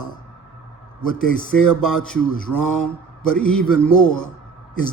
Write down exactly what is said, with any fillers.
what they say about you is wrong, but even more